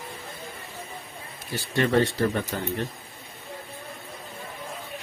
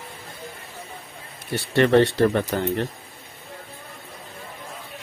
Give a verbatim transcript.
Step by step बताएंगे।